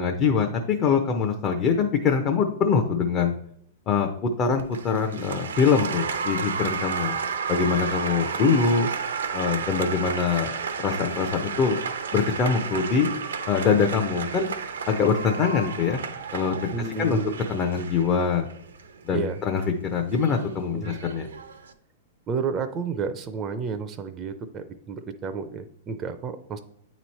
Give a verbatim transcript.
Setengah jiwa, tapi kalau kamu nostalgia kan pikiran kamu penuh tuh dengan, eee, putaran-putaran, eee, film tuh di pikiran kamu. Bagaimana kamu dulu, eee, dan bagaimana perasaan-perasaan itu berkecamuk tuh di, eee, dada kamu. Kan agak bertentangan tuh ya, kalau depresi kan Mhm. untuk ketenangan jiwa dan Iya. keterangan pikiran. Gimana tuh kamu menjelaskannya? Menurut aku nggak semuanya ya nostalgia itu kayak bikin berkecamuk ya, enggak kok nos